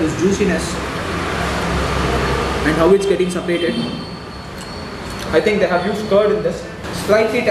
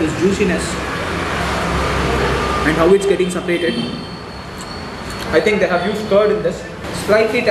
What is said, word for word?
this juiciness and how it's getting separated. I think they have used curd in this. Slightly